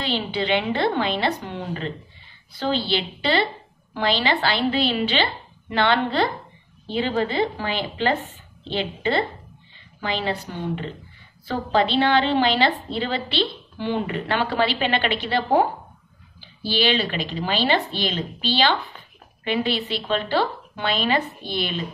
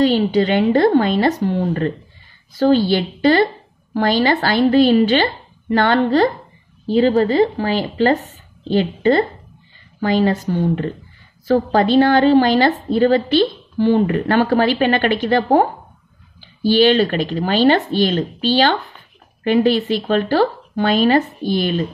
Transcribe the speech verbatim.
Into ரெண்டு minus மூன்று. So எட்டு மைனஸ் ஐந்து இன்று நான்கு இருபது மை ப்ளஸ் எட்டு மைனஸ் மூன்று. ஸோ பதினாறு மைனஸ் இருபத்தி மூன்று நமக்கு மதிப்பு என்ன கிடைக்குது? அப்போது ஏழு கிடைக்குது. மைனஸ் ஏழு. பி ஆஃப் ரெண்டு இஸ் ஈக்குவல் டு மைனஸ் ஏழு.